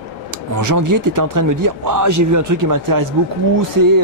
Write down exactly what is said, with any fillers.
En janvier, tu étais en train de me dire oh, j'ai vu un truc qui m'intéresse beaucoup, c'est